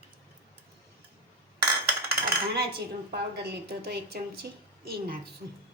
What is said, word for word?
આ ધાણા જીરું પાવડર લીધો તો એક ચમચી એ નાખશું.